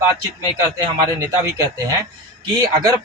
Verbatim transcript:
बातचीत में कहते हैं, हमारे नेता भी कहते हैं कि अगर